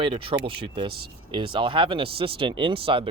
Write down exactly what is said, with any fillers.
way to troubleshoot this is I'll have an assistant inside the